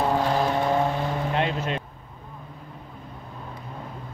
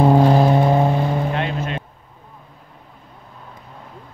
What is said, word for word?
Kijk eens even.